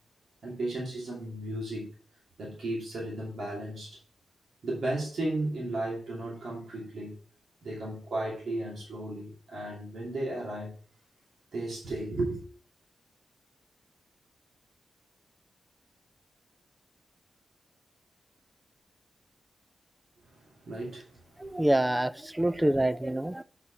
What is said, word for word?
And patience is the music that keeps the rhythm balanced. The best thing in life do not come quickly. They come quietly and slowly, and when they arrive, they stay. Right? Yeah, absolutely right, you know.